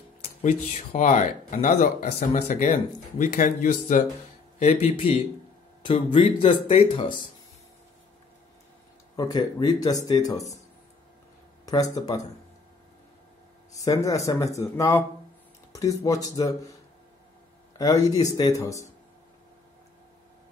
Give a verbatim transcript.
we try another S M S again. We can use the app to read the status. Okay, read the status. Press the button. Send the S M S. Now, please watch the L E D status.